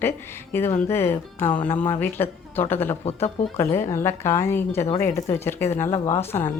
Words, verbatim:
இது வந்து நம்ம வீட்டில் தோட்டத்தில் பூத்த பூக்கள் நல்லா காய்ஞ்சதோடு எடுத்து வச்சுருக்கேன். இது நல்லா வாசனை